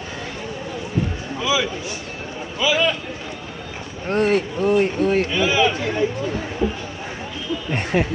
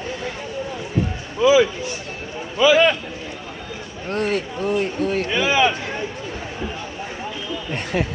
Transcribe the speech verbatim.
Ui. Ui. Ui, ui, ui, ui.